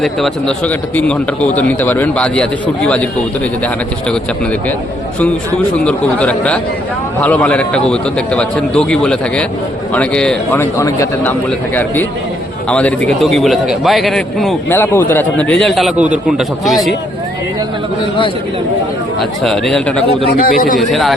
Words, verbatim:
দেখতে পাচ্ছেন দর্শক, একটা তিন ঘন্টার কবুতর নিতে পারবেন। বাজি আছে, সুরকি বাজির কবুতর, এই যে দেখানোর চেষ্টা করছি আপনাদেরকে। খুবই সুন্দর কবুতর, একটা ভালো মানের একটা কবুতর দেখতে পাচ্ছেন। দগি বলে থাকে অনেকে, অনেক অনেক জাতের নাম বলে থাকে আর কি, আমাদের এদিকে দগি বলে থাকে। বা এখানে কোনো মেলা কবুতর আছে আপনার? রেজাল্ট আলা কবুতর কোনটা সবচেয়ে বেশি? আচ্ছা, রেজাল্ট আলা কবুতর উনি বেছে দিয়েছেন। আর